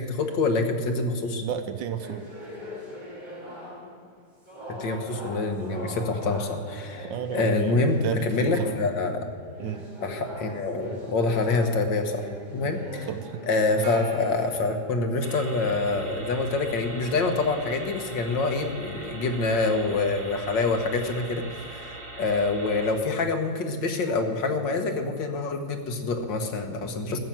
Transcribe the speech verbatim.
تاخدكوا ولا هي كانت بتنزل مخصوص؟ لا كانت بتيجي مخصوص. كانت بتيجي مخصوص والله، يعني ست محترم صح. اه لا آه هي المهم بتعمل كتير أكمل لك. ف- بصراحة. امم أح- يعني واضح عليها التربية بصراحة. المهم اتفضل. آه ف... ف... فكنا بنفطر آه زي ما قلت لك، يعني مش دايما طبعا الحاجات دي، بس كان اللي هو ايه، جبنة و- وحلاوة وحاجات شبه كده. آه ولو في حاجة ممكن سبيشال أو حاجة مميزة، كان ممكن نعمل بيض بصدق مثلا أو سندوتش